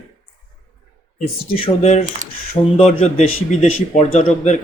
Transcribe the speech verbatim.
স্মৃতিসৌধের সৌন্দর্য দেশি বিদেশি পর্যটকদের